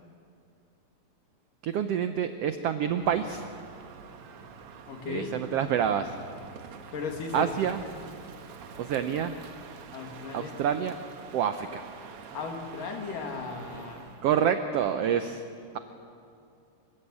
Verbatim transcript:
¿Qué continente es también un país? Ok. Esa no te la esperabas. Pero sí, sí. Asia, Oceanía, Australia, Australia o África. Australia. Correcto, es